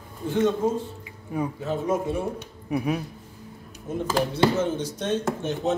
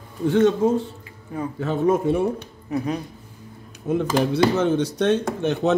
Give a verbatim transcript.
You see the bruise? Yeah. You have lock, you know? Mm-hmm. On the flap. Is it well with the stay? Like one